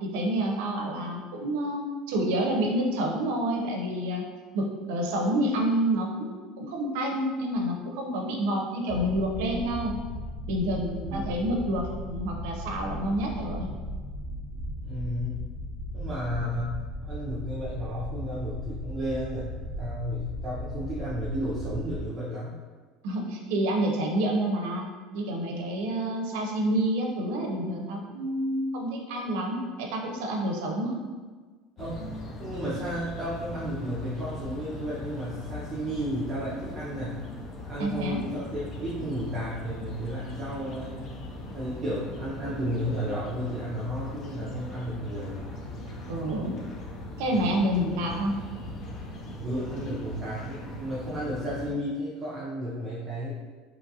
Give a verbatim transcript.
Thì thấy như là tao bảo là cũng ờ, chủ yếu là vị nước chấm thôi, tại vì ờ, mực ờ, sống thì ăn nó cũng cũng không tanh, nhưng mà nó cũng không có vị ngọt như kiểu mình luộc lên đâu. Bình thường tao thấy mực luộc hoặc là xào là ngon nhất rồi. Ừm, nhưng mà ăn mực như vậy nó phun ra mực thì cũng ghê nhỉ. Tao thì tao cũng không thích ăn mấy cái đồ sống kiểu như vậy lắm. Thì ăn để trải nghiệm thôi mà, như kiểu mấy cái ờ, sashimi các thứ ấy, bình thường tao cũng không thích ăn lắm, tại tao cũng sợ ăn đồ sống mà. Ơ, nhưng mà sa tao không ăn được mấy cái con sống nguyên như vậy, nhưng mà sashimi thì tao lại thích ăn này. À, Ăn thế à? xong nó thêm ít mù tạt này với lại rau ấy. Hay kiểu ăn ăn từ miếng nhỏ nhỏ thôi thì ăn nó ngon, chứ là không ăn được nhiều. Ừ. Thế mày ăn được mực tạt không? Ừ, ăn được mù tạt nhưng mà không ăn được sashimi, chứ có ăn được mấy cái